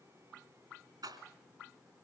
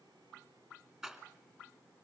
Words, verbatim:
(no speech)